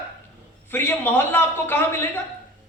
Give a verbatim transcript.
फिर ये मोहल्ला आपको कहां मिलेगा?